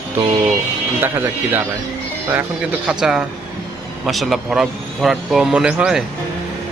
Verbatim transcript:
তো দেখা যাক কি দাঁড়ায়। তো এখন কিন্তু খাঁচা মাশাআল্লাহ ভরা ভরাট মনে হয়।